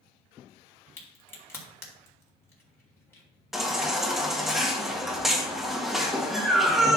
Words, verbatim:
(no speech)